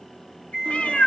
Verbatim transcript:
(no speech)